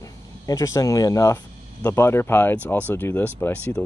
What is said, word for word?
Interestingly enough, the butterpieds also do this, but I see those